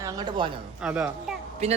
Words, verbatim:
അങ്ങോട്ട് പോകാനാണോ? അതാ പിന്നെ